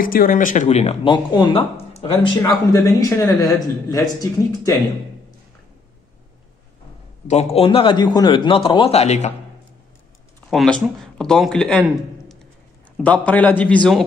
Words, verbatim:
الثيوريم اش كتقول لنا؟ دونك اون غنمشي معكم دابا نيشان على هاد لهاد التكنيك الثانيه. دونك اون غادي يكونوا عندنا ثلاثة تاع لي كا. قلنا شنو؟ دونك الان دابري لا ديفيزيون